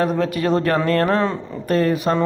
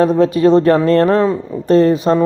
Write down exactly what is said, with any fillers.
ਦੇ ਵਿੱਚ ਜਦੋਂ ਜਾਂਦੇ ਆ ਨਾ ਤੇ ਸਾਨੂੰ